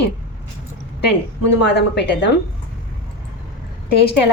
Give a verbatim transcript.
రండి ముందు మాదమ్మకు పెట్టేద్దాం. టేస్ట్ ఎలా